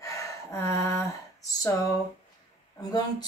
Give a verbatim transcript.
Uh, so I'm going